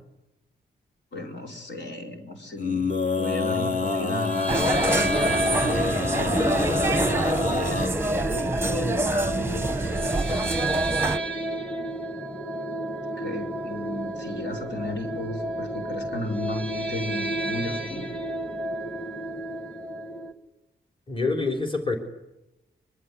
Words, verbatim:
Pues no sé, no sé. Voy a mentir. Que mm, si llegas a tener hijos, pues que crezcan en un ambiente muy hostil. Yo creo que elige esa, per-